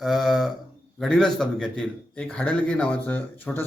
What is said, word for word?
गडिंग्लज तालुक्यातील एक हाडलगे नावाचं छोटंसं